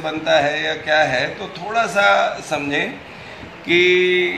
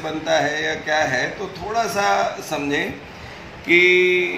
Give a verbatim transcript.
बनता है या क्या है, तो थोड़ा सा समझें कि